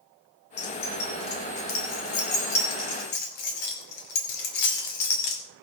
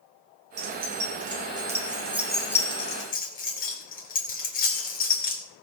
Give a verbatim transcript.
(no speech)